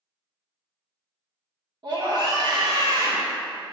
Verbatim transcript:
(no speech)